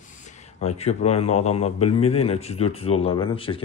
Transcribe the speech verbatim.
ko'p rayonda odamlar bilmaydi, yine üç yüz dört yüz dollar verdim şirket.